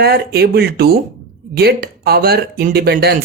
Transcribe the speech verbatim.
were able to get our independence.